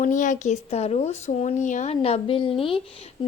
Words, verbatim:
సోనియాకి ఇస్తారు. సోనియా నబిల్ని